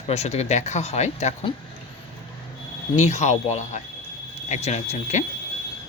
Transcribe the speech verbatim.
সরাসরি দেখা হয় তখন নি হাও বলা হয় একজন একজনকে।